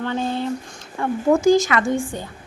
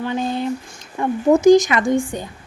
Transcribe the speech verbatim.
মানে বতি স্বাদ হয়েছে।